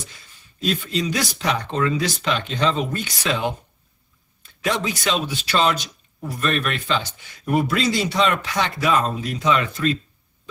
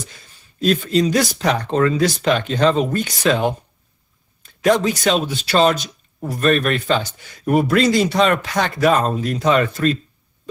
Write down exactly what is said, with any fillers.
if in this pack or in this pack you have a weak cell, that weak cell will discharge very, very fast. It will bring the entire pack down, the entire three